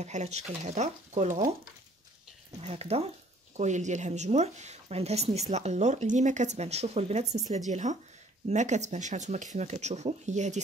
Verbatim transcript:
بحال هذا الشكل هذا كولغون هكذا، كويل ديالها مجموع، وعندها سنسله اللور اللي ما كتبان. شوفوا البنات السنسله ديالها ما كتبانش، هانتوما كيف ما كتشوفوا هي هذه